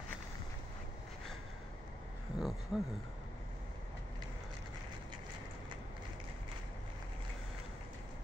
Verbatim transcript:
Oh, fuck it.